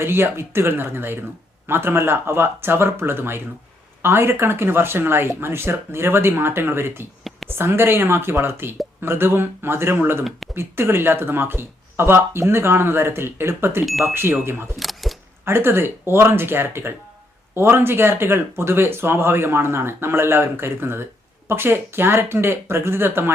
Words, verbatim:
വലിയ വിത്തുകൾ നിറഞ്ഞതായിരുന്നു. മാത്രമല്ല അവ ചവർപ്പുള്ളതുമായിരുന്നു. ആയിരക്കണക്കിന് വർഷങ്ങളായി മനുഷ്യർ നിരവധി മാറ്റങ്ങൾ വരുത്തി സങ്കരയിനമാക്കി വളർത്തി മൃദുവും മധുരമുള്ളതും വിത്തുകളില്ലാത്തതുമാക്കി അവ ഇന്ന് കാണുന്ന തരത്തിൽ എളുപ്പത്തിൽ ഭക്ഷ്യയോഗ്യമാക്കി. അടുത്തത് ഓറഞ്ച് ക്യാരറ്റുകൾ. ഓറഞ്ച് ക്യാരറ്റുകൾ പൊതുവെ സ്വാഭാവികമാണെന്നാണ് നമ്മളെല്ലാവരും കരുതുന്നത്. പക്ഷേ ക്യാരറ്റിന്റെ പ്രകൃതിദത്തമായ